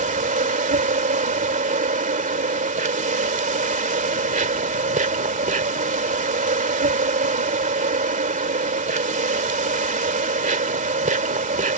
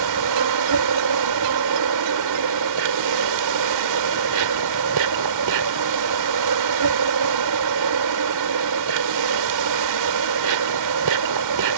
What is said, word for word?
(no speech)